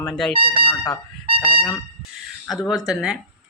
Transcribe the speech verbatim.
കമൻ്റായിട്ട് ഇടണം കേട്ടോ. കാരണം അതുപോലെ തന്നെ